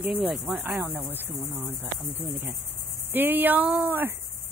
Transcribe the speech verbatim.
Gave me like one, I don't know what's going on, but I'm doing it again. Do y'all?